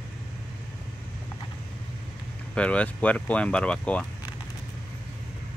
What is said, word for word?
Pero es puerco en barbacoa.